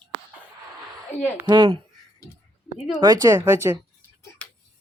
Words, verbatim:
হুম হয়েছে হয়েছে